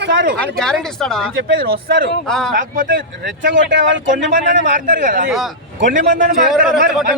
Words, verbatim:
వస్తారు అని గ్యారెంటీ ఇస్తాడా అని చెప్పేది వస్తారు. కాకపోతే రెచ్చగొట్టే వాళ్ళు కొన్ని మంది మారుతారు కదా, కొన్ని మంది